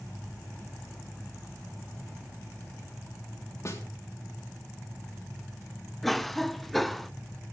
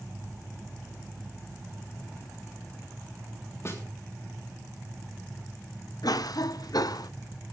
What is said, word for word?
(no speech)